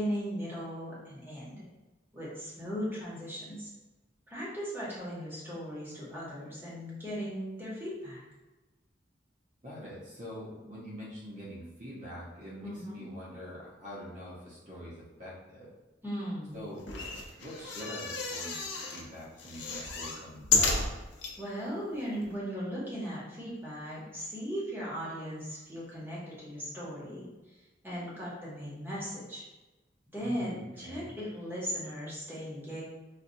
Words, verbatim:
beginning, middle, and end with smooth transitions. Practice by telling your stories to others and getting their feedback. Got it. So when you mention getting feedback, it makes me hmm wonder how to know if a story is effective. Hmm. So what should I look for in feedback to make a story meaningful? Well, when when you're looking at feedback, see if your audience feel connected to your story and got the main message. Then check Mm, if listeners stay engaged